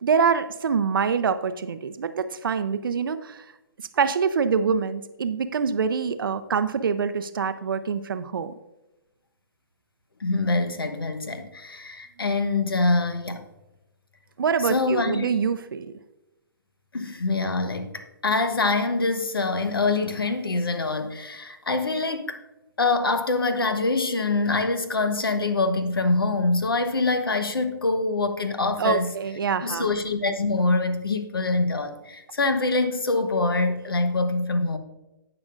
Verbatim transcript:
There are some mild opportunities, but that's fine because you know, especially for the women, it becomes very uh, comfortable to start working from home. Well said, well said. And uh, yeah, What about so you? What do I, you feel? yeah, like as I am this uh, in early twenties and all, I feel like uh, after my graduation, I was constantly working from home. So I feel like I should go work in office Okay, yeah, to huh. socialize more with people and all. So I'm feeling so bored, like working from home.